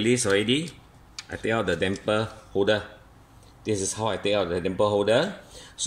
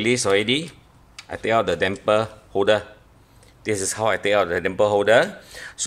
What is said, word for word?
Release already. I take out the damper holder. This is how I take out the damper holder. So